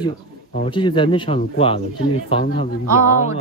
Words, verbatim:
就哦，这就在那上面挂的，就那房子上面摇嘛。